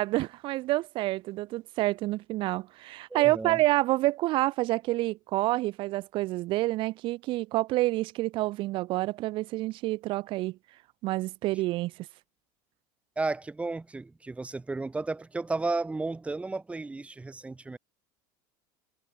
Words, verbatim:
Mas deu certo, deu tudo certo no final. Aí eu falei, ah, vou ver com o Rafa, já que ele corre, faz as coisas dele, né? Que, que, qual playlist que ele tá ouvindo agora pra ver se a gente troca aí umas experiências. Ah, que bom que, que você perguntou, até porque eu tava montando uma playlist recentemente